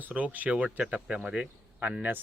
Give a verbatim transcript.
रोग शेवटच्या टप्प्यामध्ये आणण्यास